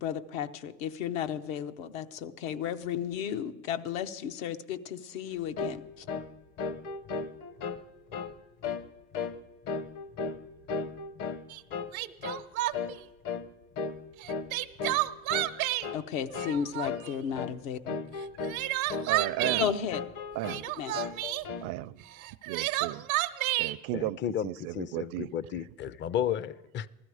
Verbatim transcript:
Brother Patrick. If you're not available, that's okay. Reverend you, God bless you, sir. It's good to see you again. Okay, it seems like they're not available. They don't love right, me. Go ahead. I am. They don't now. love me. I am. Yes, they don't love me. Kingdom, Kingdom, is everybody. It's my boy.